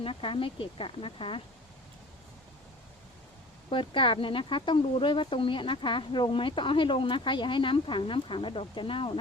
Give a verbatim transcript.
นะคะไม่เกะกะนะคะเปิดกาบเนี่ยนะคะต้องดูด้วยว่าตรงนี้นะคะลงไหมต้องเอาให้ลงนะคะอย่าให้น้ำขังน้ำขังแล้วดอกจะเน่า